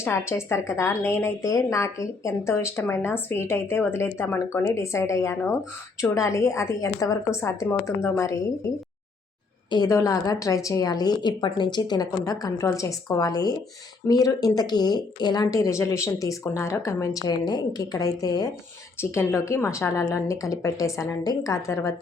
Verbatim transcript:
Start చేస్తారు కదా, నేనైతే నాకు ఎంతో ఇష్టమైన స్వీట్ అయితే వదిలేద్దాం అనుకొని డిసైడ్ అయ్యాను. చూడాలి అది ఎంతవరకు సాధ్యమవుతుందో. మరి ఏదోలాగా ట్రై చేయాలి, ఇప్పటి నుంచి తినకుండా కంట్రోల్ చేసుకోవాలి. మీరు ఇంతకీ ఎలాంటి రెజల్యూషన్ తీసుకున్నారో కమెంట్ చేయండి. ఇంక ఇక్కడైతే చికెన్లోకి మసాలాలు అన్నీ కలిపెట్టేశానండి. ఇంకా ఆ తర్వాత